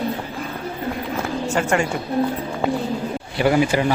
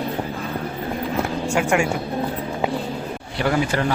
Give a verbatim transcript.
सडसड येतो. हे बघा मित्रांनो,